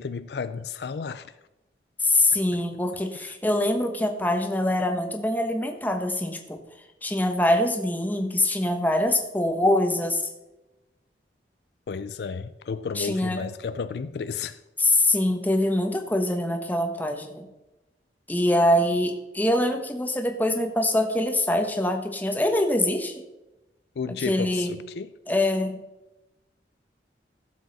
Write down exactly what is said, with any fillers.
Você me paga um salário. Sim, porque eu lembro que a página ela era muito bem alimentada, assim, tipo, tinha vários links, tinha várias coisas, Pois é, eu promovi mais tinha, do que a própria empresa. sim, teve muita coisa ali naquela página. E aí, e eu lembro que você depois me passou aquele site lá que tinha, ele ainda existe? O Aquele, Jivansuki, é,